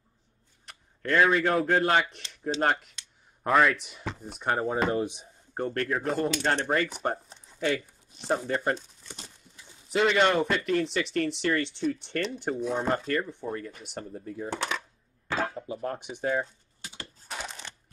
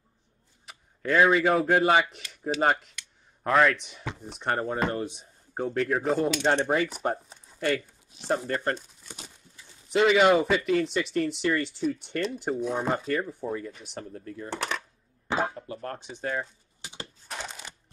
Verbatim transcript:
Here we go. Good luck. Good luck. All right. This is kind of one of those go big or go home kind of breaks, but hey, something different. So here we go. fifteen sixteen Series two tin to warm up here before we get to some of the bigger couple of boxes there.